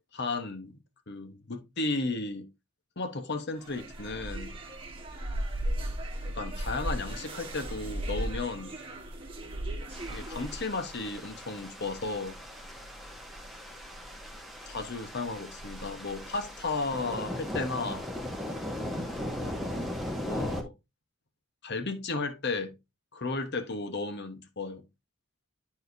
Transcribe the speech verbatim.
반 그 무띠 토마토 컨센트레이트는 약간 다양한 양식할 때도 넣으면 이게 감칠맛이 엄청 좋아서 자주 사용하고 있습니다. 뭐 파스타 할 때나 뭐 갈비찜 할 때 그럴 때도 넣으면 좋아요.